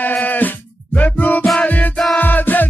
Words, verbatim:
Vem pro baile da